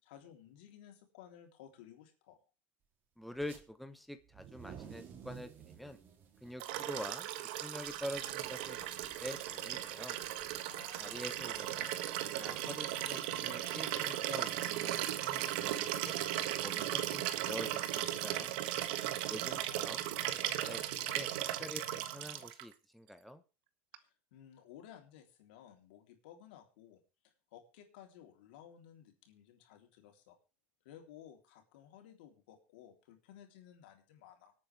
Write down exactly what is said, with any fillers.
자주 움직이는 습관을 더 들이고 싶어. 물을 조금씩 자주 마시는 습관을 들이면 근육 피로와 집중력이 떨어지는 것을 막는 데 도움이 돼요. 자리에서 일어나 허리 근육을 일부러 움직이면 몸이 훨씬 가벼워질 수 있어요. 요즘처럼 앉아있을 때 특별히 불편한 곳이 있으신가요? 음, 오래 앉아 있으면 목이 뻐근하고 어깨까지 올라오는 느낌이 좀 자주 들었어. 그리고 가끔 허리도 무겁고 불편해지는 날이 좀 많아.